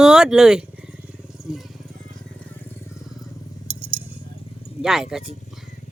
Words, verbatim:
เอิดเลยใหญ่ก็สิ